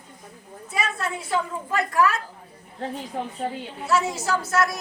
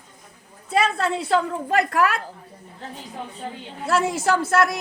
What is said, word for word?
Tiang Zani som rung boycott. Zani som sari. Zani som sari.